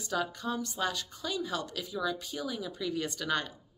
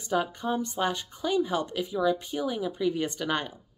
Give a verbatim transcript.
dot com slash claim help if you're appealing a previous denial.